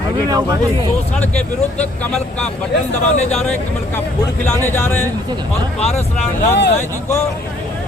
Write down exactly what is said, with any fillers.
शोषण के विरुद्ध कमल का बटन दबाने जा रहे हैं, कमल का फूल खिलाने जा रहे हैं और पारस राम राय जी को